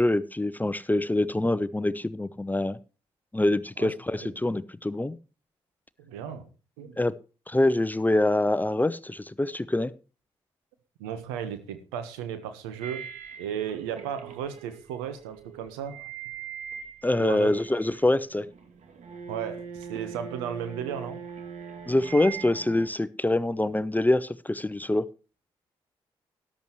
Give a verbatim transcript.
Et puis, enfin, je fais, je fais des tournois avec mon équipe, donc on a, on a des petits cash price et tout, on est plutôt bon. Bien. Et après, j'ai joué à, à Rust, je sais pas si tu connais. Mon frère, il était passionné par ce jeu. Et il n'y a pas Rust et Forest, un truc comme ça? Euh, The, The Forest, ouais. Ouais, c'est c'est un peu dans le même délire, non? The Forest, ouais, c'est c'est carrément dans le même délire, sauf que c'est du solo.